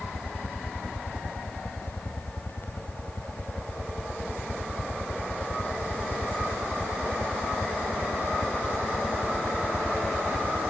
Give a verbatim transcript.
(no speech)